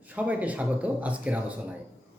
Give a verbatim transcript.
সবাইকে স্বাগত আজকের আলোচনায়।